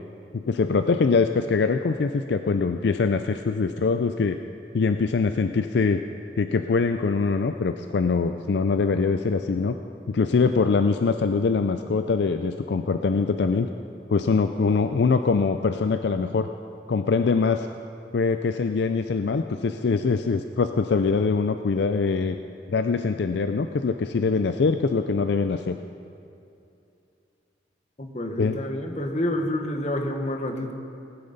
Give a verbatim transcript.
que se protegen ya después que agarran confianza es que cuando empiezan a hacer sus destrozos, que y ya empiezan a sentirse que, que pueden con uno, ¿no? Pero pues cuando pues, no, no debería de ser así, ¿no? Inclusive por la misma salud de la mascota, de, de su comportamiento también, pues uno, uno, uno como persona que a lo mejor comprende más qué es el bien y es el mal, pues es, es, es, es responsabilidad de uno cuidar, eh, darles a entender, ¿no? Qué es lo que sí deben hacer, qué es lo que no deben hacer. Oh, pues ¿sí? Está bien, pues digo, creo que lleva ya un buen ratito.